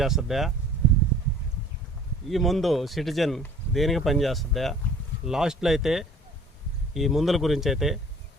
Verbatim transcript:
చేస్తుందా ఈ మందు సిటిజన్ దేనికి పనిచేస్తుందా లాస్ట్లో అయితే ఈ మందుల గురించి అయితే